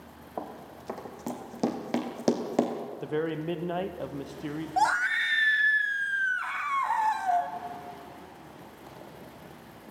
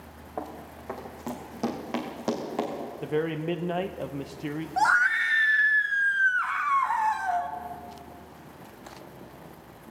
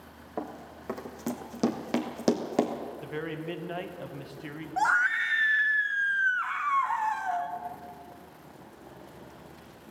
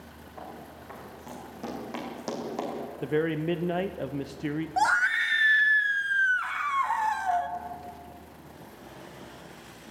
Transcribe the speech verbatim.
The very midnight of mysterious...